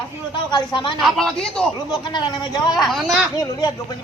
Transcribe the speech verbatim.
Pasti lu tahu kali sama mana? Apalagi itu? Lu mau kenal yang namanya Jawala? Mana? Nih lu lihat gue punya